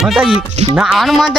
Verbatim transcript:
હું તો નાવાનું મન